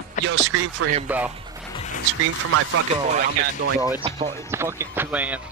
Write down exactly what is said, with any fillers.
Yo, scream for him, bro. Scream for my fucking bro, boy. I'm ignoring. Bro, it's, fu it's fucking two A M